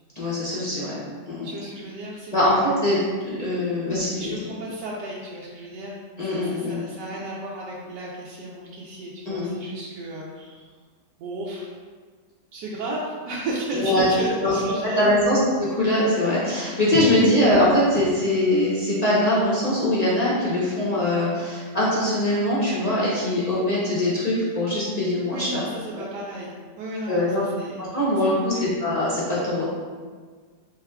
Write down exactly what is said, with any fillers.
Ouais, ça, c'est aussi vrai. Mmh mh. Tu vois ce que je veux dire? C'est Bah, en fait, pas c'est heu, vas-y, je me vas-y. trompe pas si ça paye, tu vois ce que je veux dire? Mmh C'est mh, c'est mmh mh. ça ça a rien à voir avec la caissière ou le caissier, tu vois? Mmh. C'est juste que, heu, oh, c'est grave Ouais, c'est non, c'est ce que je vrai, veux tu as dire? raison sur ce coup-là, c'est vrai. Mais tu sais, je me dis, heu, en fait, c'est c'est c'est pas grave dans le sens où il y en a qui le font, heu, intentionnellement, tu vois? Et qui omettent des trucs pour juste payer moins Oui, non, cher, ça, tu c'est vois? pas pareil. Oui, oui, non, Heu, non, ça, non, c'est franchement, pour c'est le coup, c'est horrible. pas c'est pas top, hein.